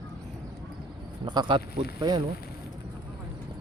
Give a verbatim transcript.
Naka-cat food pa yan, oh.